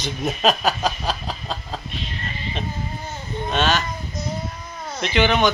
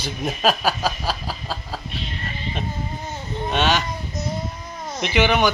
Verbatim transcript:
Ah, itsura mo.